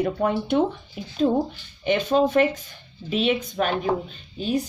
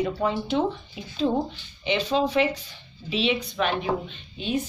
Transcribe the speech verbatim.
zero point two into f of x dx value is